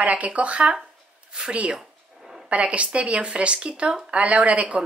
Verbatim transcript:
para que coja frío, para que esté bien fresquito a la hora de comer.